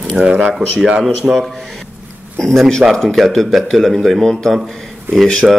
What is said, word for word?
Rákosi Jánosnak. Nem is vártunk el többet tőle, mint ahogy mondtam, és